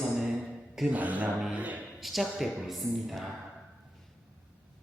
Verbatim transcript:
그 만남이 시작되고 있습니다.